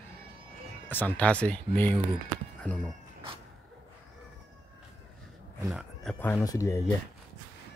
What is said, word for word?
Santase main road. I don't know. And I find also the yeah.